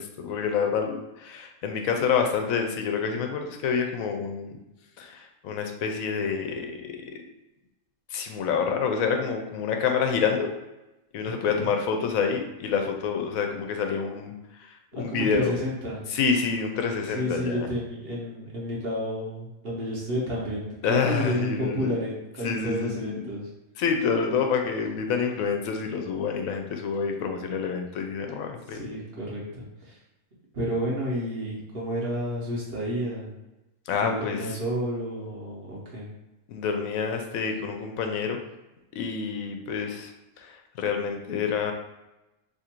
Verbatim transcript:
esto, porque la verdad, en mi caso era bastante sencillo. Lo que sí me acuerdo es que había como un- una especie de simulador raro, o sea, era como, como una cámara girando y uno se podía tomar fotos ahí y la foto, o sea, como que salía un, Ah, un como un video. trescientos sesenta. Sí, sí, un trescientos Sí, sesenta sí, ya. en, en, en mi lado donde yo estuve también. Claro, eso es muy Ay, popular en sí, casi sí, todos los sí. eventos. Sí, sobre todo para que invitan influencers y lo suban y la gente suba y promociona el evento y dice, wow, increíble. Sí, correcto. Pero bueno, ¿y cómo era su estadía? Ah, ¿Dormía pues solo o qué? dormía este, con un compañero y pues realmente era